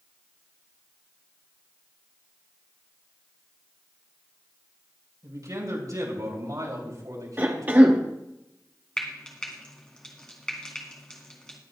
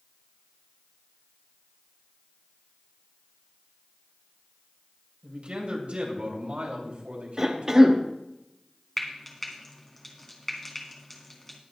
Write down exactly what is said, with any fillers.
They began their din about a mile before they came to